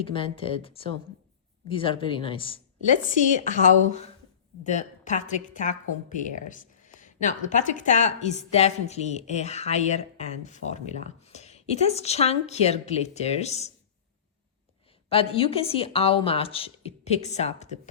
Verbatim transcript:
pigmented. So these are very nice. Let's see how the Patrick Ta compares. Now, the Patrick Ta is definitely a higher end formula. It has chunkier glitters, but you can see how much it picks up the